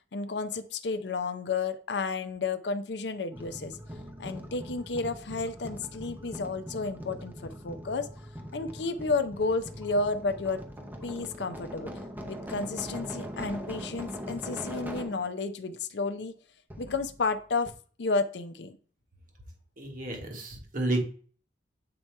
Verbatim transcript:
and concepts stay longer and uh, confusion reduces. And taking care of health and sleep is also important for focus, and keep your goals clear but your pace comfortable. With consistency and patience, N C C N A knowledge will slowly becomes part of your thinking. Yes, like